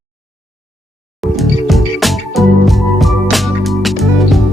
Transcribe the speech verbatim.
(no speech)